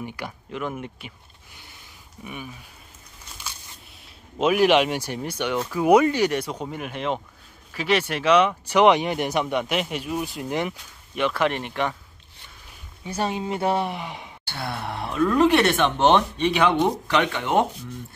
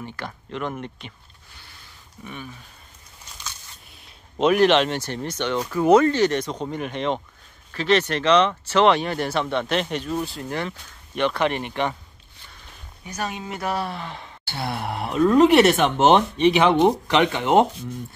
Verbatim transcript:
그러니까 이런 느낌. 음. 원리를 알면 재밌어요. 그 원리에 대해서 고민을 해요. 그게 제가 저와 인연된 사람들한테 해줄 수 있는 역할이니까. 이상입니다. 자, 얼룩에 대해서 한번 얘기하고 갈까요? 음.